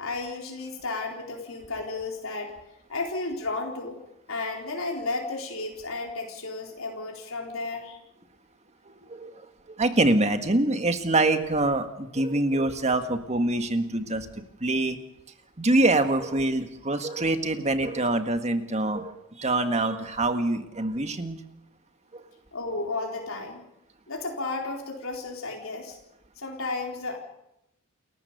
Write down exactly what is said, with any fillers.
I usually start with a few colors that I feel drawn to, and then I let the shapes and textures emerge from there. I can imagine it's like uh, giving yourself a permission to just play. Do you ever feel frustrated when it uh, doesn't uh, turn out how you envisioned? Oh, all the time. That's a part of the process, I guess. Sometimes the